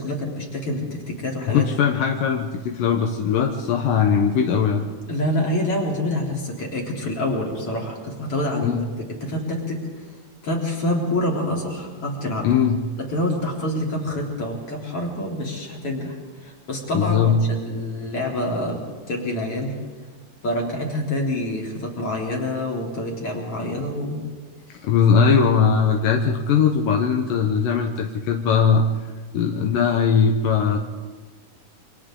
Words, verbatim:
كانت بشتكي من تكتيكات ما وحاجات. كنتش فاهم حاجه فعلا في التكتيك الاول، بس دلوقتي الصراحه يعني مفيد قوي يعني. لا لا هي لعبة معتمدة على الذكاء، كنت في الأول بصراحة كنت معتمدة على مم. إنك أنت فاهم تكتيك، فاهم فاهم كورة بقى صح تعرف تلعبها، امم لكن لو أنت تحفظ لي كام خطة وكام حركة مش هتنجح. بس طبعا بالظبط. عشان اللعبة بترضي العيال فرجعتها تاني خطط معينة وطريقة لعب معينة و... بس ايوه، ما رجعتها القطط وبعدين انت اللي تعمل التكتيكات بقى. ده هيبقى